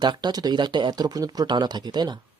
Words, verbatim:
দাগটা আছে তো, এই দাগটা এত পর্যন্ত পুরো টানা থাকে, তাই না?